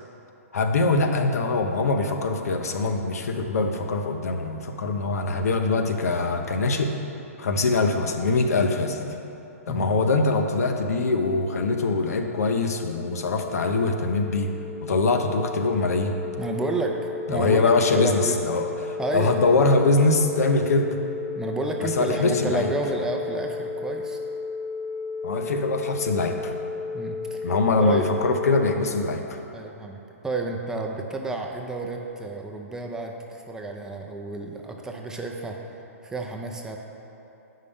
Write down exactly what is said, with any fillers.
هتبيعه؟ لا، انت هم هم بيفكروا في كده، بس هم مش فكره بقى بيفكروا في قدامهم، بيفكروا ان هو انا هبيعه دلوقتي ك... كناشئ خمسين ألف مثلا ب مية ألف يا سيدي. طب ما هو ده انت لو طلعت بيه وخليته لعيب كويس وصرفت عليه واهتميت بيه وطلعته ممكن تبيعه بملايين. ما انا بقول لك لو ما انا هي بقول بقى لك ماشيه انت لو بيزنس، لو لو ايوه، هتدورها بيزنس تعمل كده. ما انا بقول لك بس انت ما لا- ما لعبتش انت اللي هتبيعه في اللعيب. الأ- في الاخر كويس. ما هو الفكره بقى في حبس اللعيب، مم. ما هم لما طيب. بيفكروا في كده بيحبسوا اللعيب. ايوه فاهمك. طيب انت بتتابع ايه دوريات اوروبيه بقى انت بتتفرج عليها، او ال- اكتر حاجه شايفها فيها حماس يعني؟